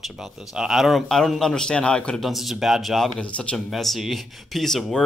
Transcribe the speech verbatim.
about this. I, I don't I don't understand how I could have done such a bad job because it's such a messy piece of work.